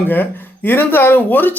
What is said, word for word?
இருந்தாலும் ஒரு